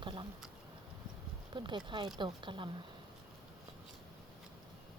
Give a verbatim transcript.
กะหล่ำเพิ่นคล้ายๆดอกกะหล่ำ